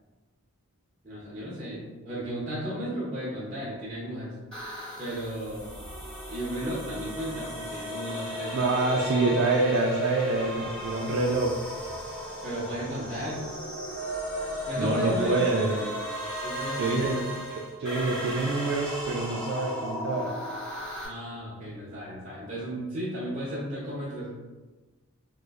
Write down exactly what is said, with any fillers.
Yo no, yo no sé. Porque un tacómetro puede contar, tiene agujas. Pero. Y un reloj también cuenta, porque uno, dos, tres, cuatro, Ah, sí, cinco. esa era, esa era, el- era un reloj. Pero puede contar. Eso No, puede, no puede contar. puede. Eso se Yo puede dije, contar. yo, yo dije, tiene números, pero no sabe contar. Ah, ok, no sabe, no sabe. Entonces, un, sí, también puede ser un tacómetro.